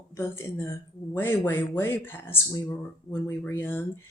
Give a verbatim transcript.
both in the way, way, way past we were when we were young,